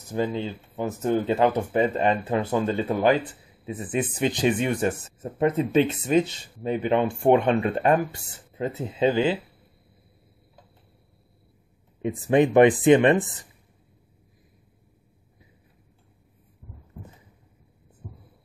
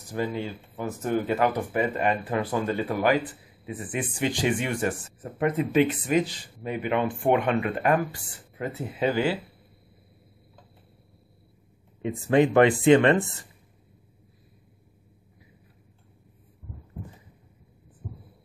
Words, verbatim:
when he wants to get out of bed and turns on the little light. This is this switch he uses. It's a pretty big switch, maybe around four hundred amps, pretty heavy. It's made by Siemens.